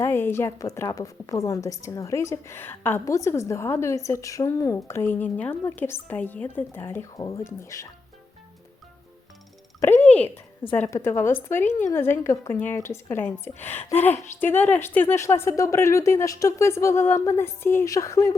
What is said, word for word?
як потрапив у полон до стіногризів, а Буцик здогадується, чому в країні нямликів стає дедалі холодніше. «Привіт!» – зарепетувало створіння, низенько вклоняючись Улянці. «Нарешті, нарешті знайшлася добра людина, що визволила мене з цієї жахливої